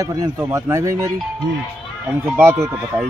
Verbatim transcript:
पर्यंत तो बात नहीं भाई मेरी, अब मुझे बात हो तो बताइए।